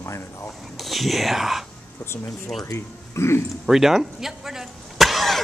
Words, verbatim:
Line it out. Yeah. Put some in for heat. Are we done? Yep, we're done.